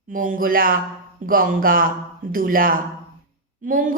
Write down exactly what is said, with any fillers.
মঙ্গলা, গঙ্গা, দুলা। মঙ্গলা